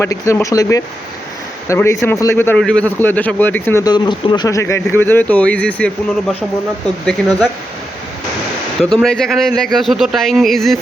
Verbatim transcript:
টিকচিহ্ন বসা লাগবে, তারপরে এই মশলা লাগবে, তারপর ইউটিউবে সার্চ করলে সবগুলো টিকচিহ্ন তোমরা সরাসরি গাড়ি থেকে পেয়ে যাবে। তো ইজি সি এর পুনরুদ্ধার সম্পূর্ণ তো দেখে নেওয়া যাক। তো তোমরা এই যেখানে দেখতে পাচ্ছ তো টাইং ইজি